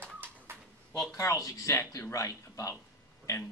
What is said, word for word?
Well, Carl's exactly right about, and